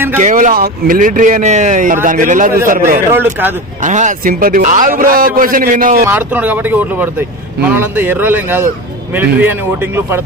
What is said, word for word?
కేవలం మిలిటరీ అనే దాని మీద ఎలా చూస్తారు బ్రో? కాదు సింపతి ఆగు బ్రో, క్వశ్చన్ వినవు. మారుతున్నాడు కాబట్టి ఓట్లు పడతాయి. మన వాళ్ళంతా ఎర్రోలేం కాదు, మిలిటరీ అని ఓటింగ్లు పడతాయి.